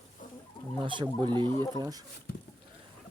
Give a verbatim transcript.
Наша боліє теж.